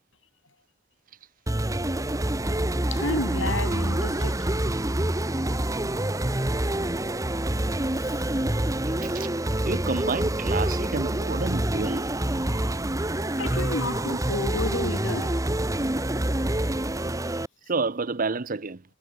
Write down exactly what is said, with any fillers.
You combine classic and modern beautifully. Sure, but the balance again.